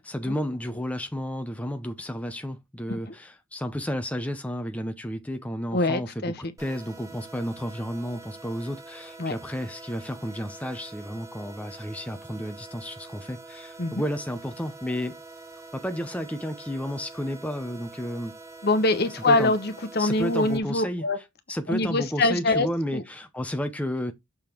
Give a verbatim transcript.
Ça Mmh. demande du relâchement, de vraiment d'observation, Mmh de mh. c'est un peu ça la sagesse, hein, avec la maturité. Quand on est enfant, Ouais, on tout fait à beaucoup de fait. tests, donc on pense pas à notre environnement, on pense pas aux autres. Puis Ouais. après, ce qui va faire qu'on devient sage, c'est vraiment quand on va s réussir à prendre de la distance sur ce qu'on fait. Mmh Donc mh. ouais, là, c'est important, mais on va pas dire ça à quelqu'un qui vraiment s'y connaît pas, heu, donc hem, Bon, beh et ça peut toi être un alors du coup, tu en ça es peut être où un au bon niveau, conseil. heu, Ça au peut être un niveau bon conseil, tu sagesse vois? Mais ou? bon, c'est vrai que